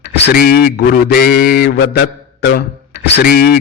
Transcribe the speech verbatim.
Shri Gurudev Datta. Shri